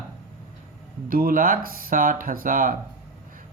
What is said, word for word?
दो लाख साठ हजार।